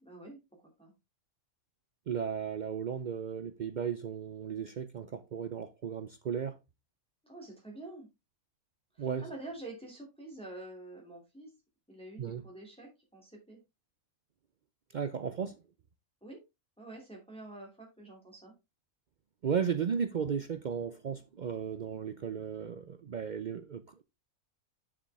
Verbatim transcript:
Bah ouais, pourquoi pas. La la Hollande, heu, les Pays-Bas, ils ont les échecs incorporés dans leur programme scolaire. Oh, c'est très bien. Ouais, Ah bah, c'est d'ailleurs, j'ai été surprise, heu, mon fils, il a eu des mmh. cours d'échecs en C P. Ah d'accord, en France? Oui, ouais, ouais, c'est la première re fois que j'entends ça. Ouais, j'ai donné des cours d'échecs en France, heu, dans l'école, heu, bah, les, heu, pr